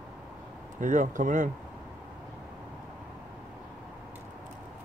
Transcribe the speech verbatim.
Here you go, coming in.